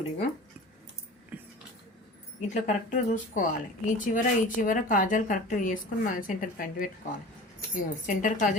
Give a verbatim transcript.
ఇదిగో ఇట్లా కరెక్ట్గా చూసుకోవాలి. ఈ చివర ఈ చివర కాజల్ కరెక్ట్గా చేసుకొని మనం సెంటర్ పాయింట్ పెట్టుకోవాలి. సెంటర్ కాజల్